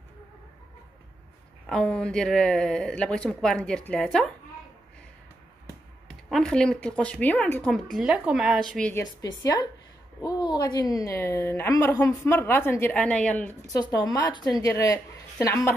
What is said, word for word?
او ندير الا بغيتو كبار ندير ثلاثة. غنخليهم يطلقوش بيهم، غنطلقهم بالدلاك ومع شويه ديال سبيسيال، وغادي نعمرهم في مره. تندير انايا الصوص طوماط وتندير تنعمر